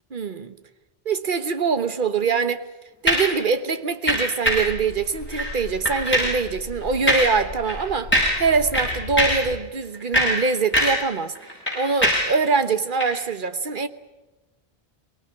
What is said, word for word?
Hımm. Neyse tecrübe olmuş olur. Yani dediğim gibi etli ekmek de yiyeceksen yerinde yiyeceksin, tirit de yiyeceksen yerinde yiyeceksin. O yöreye ait tamam ama her esnaf da doğru ya da düzgün, hani, lezzetli yapamaz. Onu öğreneceksin, araştıracaksın. En